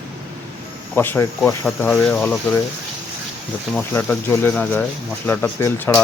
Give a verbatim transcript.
কষায় কষাতে হবে ভালো করে, যাতে মশলাটা জ্বলে না যায়। মশলাটা তেল ছাড়া